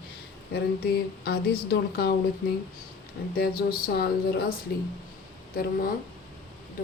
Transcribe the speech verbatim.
कारण ते आधीच दोडका आवडत नाही आणि त्या जो साल जर असली तर मग